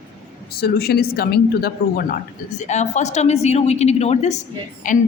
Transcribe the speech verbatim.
solution is coming to the prove or not. Uh, first term is zero, we can ignore this. Yes. And